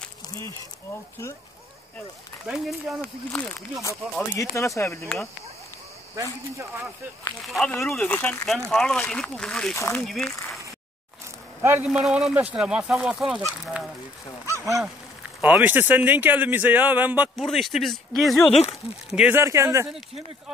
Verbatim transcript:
beş, altı. Evet. Ben gelince anası gidiyor. Biliyorum motor. Abi yedi tane sayabildim ya. Ben gidince anası motor. Abi öyle oluyor. Geçen ben tarlada enik buldum öyle işte bunun gibi. Her gün bana on on beş lira masraf olsan olacak bunlar yani. Ha. Abi işte sen denk geldin bize ya. Ben bak burada işte biz geziyorduk. Gezerken de.